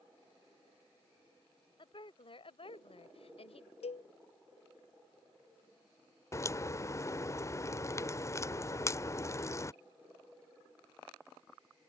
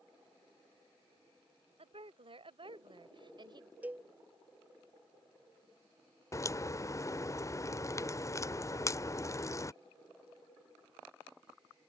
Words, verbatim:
A burglar, a burglar, and he...